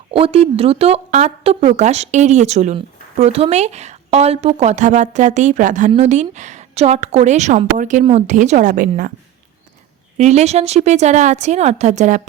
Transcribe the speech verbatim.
অতি দ্রুত আত্মপ্রকাশ এড়িয়ে চলুন। প্রথমে অল্প কথাবার্তাতেই প্রাধান্য দিন, চট করে সম্পর্কের মধ্যে জড়াবেন না। রিলেশনশিপে যারা আছেন অর্থাৎ যারা